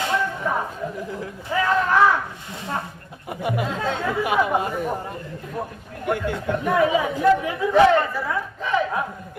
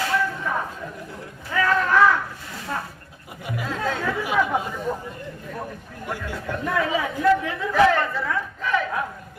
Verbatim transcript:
என்ன